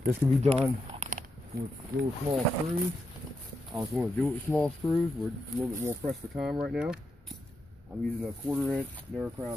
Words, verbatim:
This can be done with little small screws. I was going to do it with small screws. We're a little bit more pressed for time right now. I'm using a quarter inch narrow crown